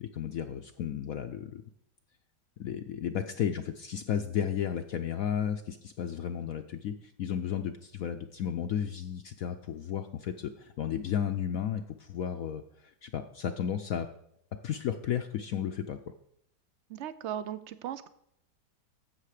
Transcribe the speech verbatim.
les comment dire, ce qu'on voilà le, le- les, les backstage en fait, ce qui se passe derrière la caméra, ce qu'est-ce qui se passe vraiment dans l'atelier. Ils ont besoin de petits voilà de petits moments de vie, et cetera pour voir qu'en fait euh, on est bien un humain et pour pouvoir, euh, je sais pas, ça a tendance à, à plus leur plaire que si on le fait pas quoi. D'accord, donc tu penses